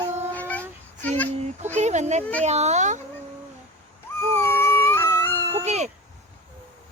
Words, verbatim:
지금 코끼리 만날게요. 코끼리